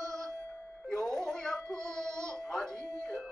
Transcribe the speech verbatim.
ようやく交え